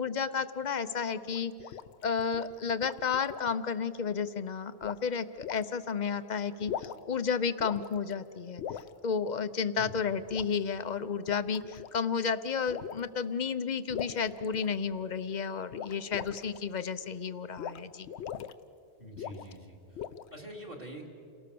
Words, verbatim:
ऊर्जा का थोड़ा ऐसा है कि अ, लगातार काम करने की वजह से ना अ, फिर एक ऐसा समय आता है कि ऊर्जा भी कम हो जाती है। तो अ, चिंता तो रहती ही है और ऊर्जा भी कम हो जाती है और मतलब नींद भी क्योंकि शायद पूरी नहीं हो रही है और ये शायद उसी की वजह से ही हो रहा है। जी। जी, जी, जी। अच्छा ये बताइए